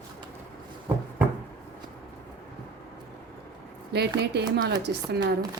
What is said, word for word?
Late night ఏం ఆలోచిస్తున్నారు?